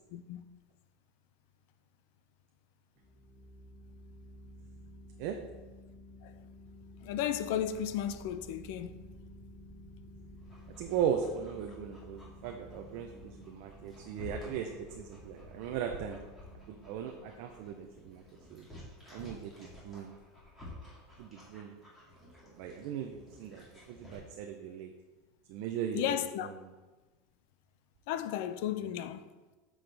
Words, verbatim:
Eh? I don't used to call it Christmas clothes again. I think what was for when we were growing up was the fact that our parents would go to the market. So you're actually expecting something like that. I remember that time. I will not, I can't follow them to the market. So I'm gonna get a broom, put the broom by, I don't know if you've seen that. Put it by the side of your leg to measure your Yes, now. um, That's what I told you now.